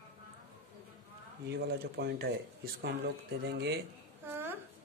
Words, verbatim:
ये वाला जो पॉइंट है इसको हम लोग दे देंगे